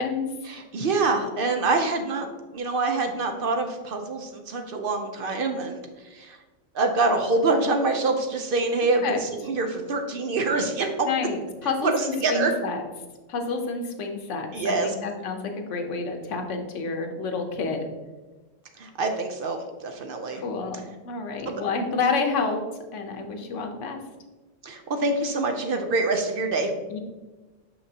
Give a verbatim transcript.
Yeah, and I had not you know, I had not thought of puzzles in such a long time, and I've got a whole bunch on my shelves just saying, "Hey, I've been Good. sitting here for thirteen years, you know, Nice. put Puzzles 'em and swing together." sets. Puzzles and swing sets. I Yes. think that sounds like a great way to tap into your little kid. I think so, definitely. Cool. Alright. Well, I'm glad I helped, and I wish you all the best. Well, thank you so much. You have a great rest of your day.